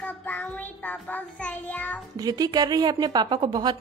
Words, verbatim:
पापा मेरे पापा धृति कर रही है अपने पापा को बहुत